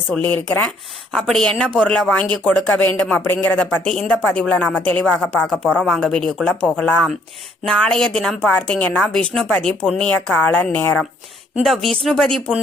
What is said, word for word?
சொல்லியிருக்கிறேன். அப்படி என்ன பொருளை வாங்கி கொடுக்க வேண்டும் அப்படிங்கிறத பற்றி இந்த பதிவில் நாம் தெளிவாக பார்க்க போகிறோம். வாங்க வீடியோக்குள்ளே போகலாம். நாளைய தினம் பார்த்தீங்கன்னா விஷ்ணுபதி புண்ணிய கால நேரம். இந்த விஷ்ணுபதி புண்ணிய